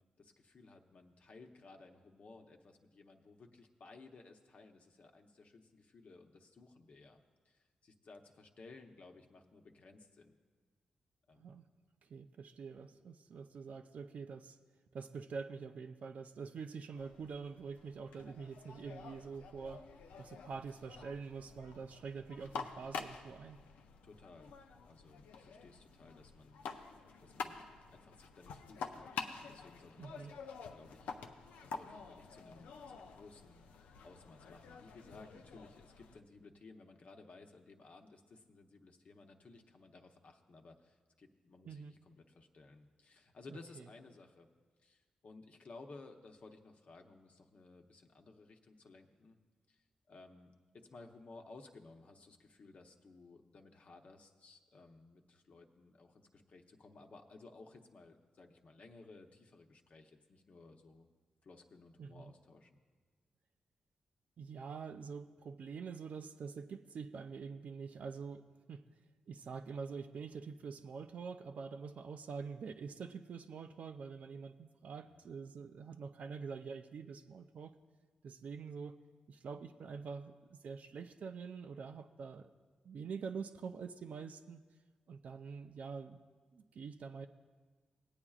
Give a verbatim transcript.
das Gefühl hat, man teilt gerade einen Humor und etwas mit jemandem, wo wirklich beide es teilen. Das ist ja eines der schönsten Gefühle und das suchen wir ja. Sich da zu verstellen, glaube ich, macht nur begrenzt Sinn. Ähm, okay, verstehe, was, was, was du sagst. Okay, das, das bestärkt mich auf jeden Fall. Das, das fühlt sich schon mal gut an und beruhigt mich auch, dass ich mich jetzt nicht irgendwie so vor auf so Partys verstellen muss, weil das schränkt natürlich auch den Spaß irgendwo ein. Total. Also ich verstehe es total, dass man, dass man einfach sich da nicht gut fühlt. Deswegen sollte man das, glaube ich, nicht zu einem, zu einem großen Ausmaß machen. Wie gesagt, natürlich, es gibt sensible Themen, wenn man gerade weiß, an dem Abend ist das ein sensibles Thema, natürlich kann man darauf achten, aber es geht, man muss mhm. sich nicht komplett verstellen. Also das okay. ist eine Sache. Und ich glaube, das wollte ich noch fragen, um es noch eine bisschen andere Richtung zu lenken. Ähm, jetzt mal Humor ausgenommen, hast du das Gefühl, dass du damit haderst, ähm, mit Leuten auch ins Gespräch zu kommen, aber also auch jetzt mal, sage ich mal, längere, tiefere Gespräche, jetzt nicht nur so Floskeln und Humor mhm. austauschen? Ja, so Probleme, so das, das ergibt sich bei mir irgendwie nicht. Also ich sage immer so, ich bin nicht der Typ für Smalltalk, aber da muss man auch sagen, wer ist der Typ für Smalltalk? Weil wenn man jemanden fragt, hat noch keiner gesagt, ja, ich liebe Smalltalk. Deswegen so, ich glaube, ich bin einfach sehr schlecht darin oder habe da weniger Lust drauf als die meisten. Und dann, ja, gehe ich da mal